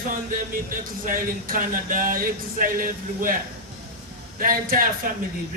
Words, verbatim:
Found them in exile in Canada, exile everywhere. The entire family.